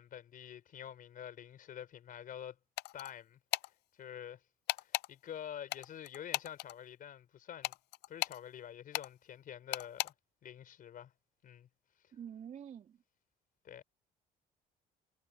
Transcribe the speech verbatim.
本地挺有名的零食的品牌叫做 Dime， 就是一个也是有点像巧克力，但不算不是巧克力吧，也是一种甜甜的零食吧。嗯嗯，对。